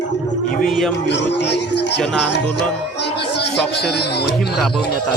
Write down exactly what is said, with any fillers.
E V M विरोधी जनआंदोलन स्वाक्षरी मोहीम राबवण्यात आली.